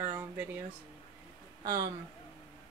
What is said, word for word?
our own videos. Um,